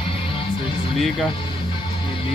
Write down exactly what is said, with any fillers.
Você desliga e liga.